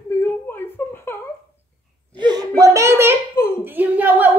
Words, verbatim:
me away from her. Well, baby, you know what?